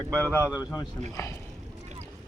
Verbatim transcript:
একবারে দেওয়া যাবে, সমস্যা নেই।